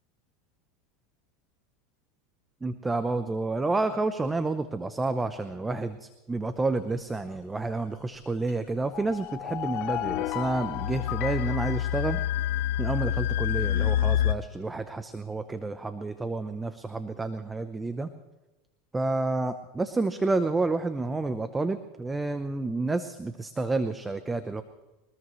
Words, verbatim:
انت برضه لو اول شغلانه برضه بتبقى صعبه عشان الواحد بيبقى طالب لسه، يعني الواحد لما بيخش كليه كده، وفي ناس بتحب من بدري، بس انا جه في بالي ان انا عايز اشتغل من اول ما دخلت كليه، اللي هو خلاص بقى اشت- الواحد حس ان هو كبر، حب يطور من نفسه، حب يتعلم حاجات جديده. ف بس المشكله اللي هو الواحد من هو بيبقى طالب، ام، الناس بتستغل الشركات اللي هو